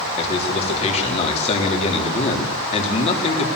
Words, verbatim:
At his solicitation, I sang it again and again, and nothing could